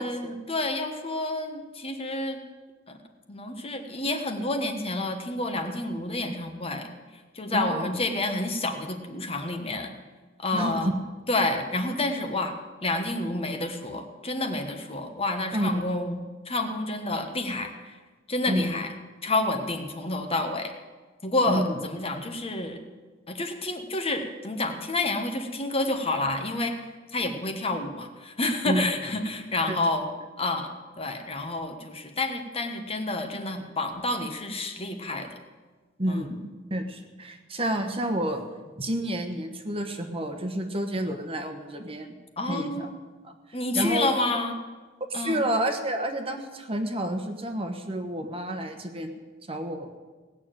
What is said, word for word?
嗯，对，要说其实，嗯，可能是也很多年前了，听过梁静茹的演唱会，就在我们这哦，边很小的一个赌场里面，呃，哦，对，然后但是哇，梁静茹没得说，真的没得说，哇，那唱嗯功唱功真的厉害，真的厉嗯害，超稳定，从头到尾。不过怎嗯么讲，就是呃，就是听，就是怎么讲，听他演唱会就是听歌就好啦，因为他也不会跳舞嘛。嗯，然是的，后啊，对，然后就是，但是但是真的真的很棒，到底是实力派的，嗯嗯，确实，像像我今年年初的时候，就是周杰伦来我们这边开演唱会哦，嘛，你去了然后吗？我去了，嗯而且而且当时很巧的是，正好是我妈来这边找我